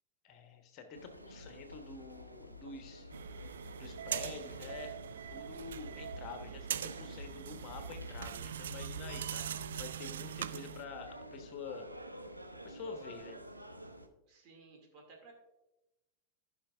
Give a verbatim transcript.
É, setenta por cento do, dos, dos prédios, né? Tudo entrava, já setenta por cento do mapa entrava. Então imagina aí, tá? Vai ter muita coisa pra a pessoa, a pessoa ver, né? Sim, tipo, até pra